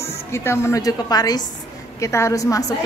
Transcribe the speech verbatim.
Kita menuju ke Paris. Kita harus masuk ke